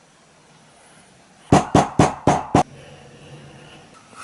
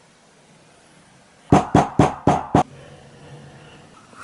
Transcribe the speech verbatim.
(no speech)